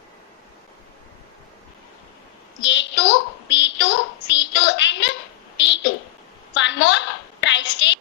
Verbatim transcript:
A two, B two, C two and D two. One more tristate